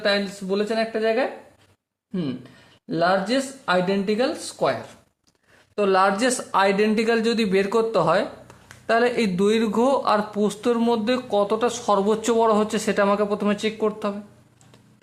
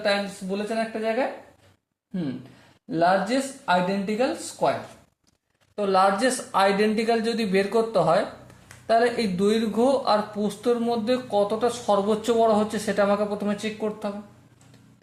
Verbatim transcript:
Tiles বলেছেন একটা জায়গায়, হুম লার্জেস্ট আইডেন্টিক্যাল স্কোয়ার। তো লার্জেস্ট আইডেন্টিক্যাল যদি বের করতে হয় তাহলে এই দৈর্ঘ্য আর প্রস্থের মধ্যে কতটা সর্বোচ্চ বড় হচ্ছে সেটা আমাকে প্রথমে চেক করতে হবে।